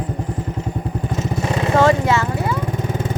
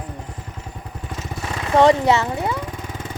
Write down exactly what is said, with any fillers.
โซนอย่างเดียว